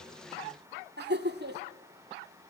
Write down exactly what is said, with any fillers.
(no speech)